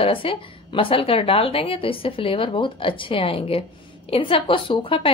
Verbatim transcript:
तरह से मसल कर डाल देंगे तो इससे फ्लेवर बहुत अच्छे आएंगे। इन सबको सूखा